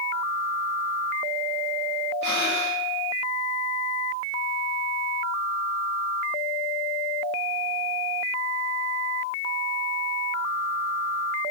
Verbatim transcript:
(no speech)